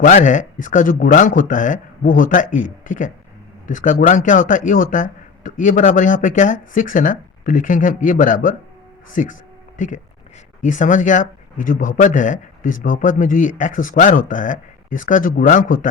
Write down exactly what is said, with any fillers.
Square है इसका जो गुणांक होता है वो होता है ए, ठीक है। तो इसका गुणांक क्या होता है? ए होता है। तो ए बराबर यहाँ पे क्या है? सिक्स है ना, तो लिखेंगे हम ए बराबर सिक्स, ठीक है। ये समझ गए आप? ये जो बहुपद है तो इस बहुपद में जो ये एक्स स्क्वायर होता है इसका जो गुणांक होता है